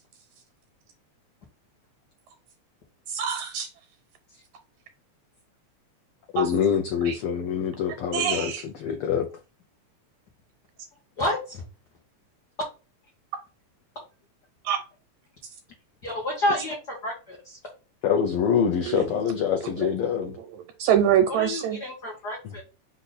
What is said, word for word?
I was mean to Lisa. You need to apologize to J-Dub. What? Yo, what y'all eating for breakfast? That was rude. You should apologize to J-Dub. It's a great question. What are you eating for breakfast?